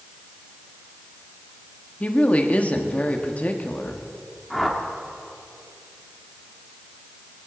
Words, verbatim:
He really isn't very particular.